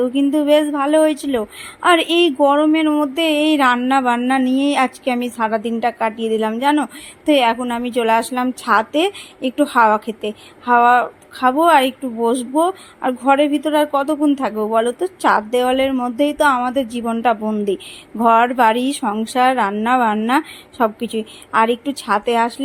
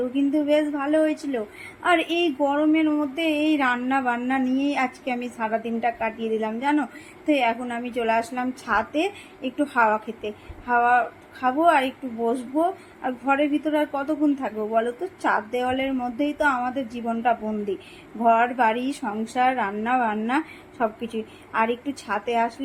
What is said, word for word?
কিন্তু বেশ ভালো হয়েছিল। আর এই গরমের মধ্যে এই রান্না বান্না নিয়েই আজকে আমি সারা দিনটা কাটিয়ে দিলাম জানো। তো এখন আমি চলে আসলাম ছাদে একটু হাওয়া খেতে, হাওয়া খাবো আর একটু বসবো। আর ঘরের ভিতরে আর কতক্ষণ থাকবো বলো তো, চার দেওয়ালের মধ্যেই তো আমাদের জীবনটা বন্দি, ঘর বাড়ি সংসার রান্না বান্না সব কিছুই। আর একটু ছাদে আসলে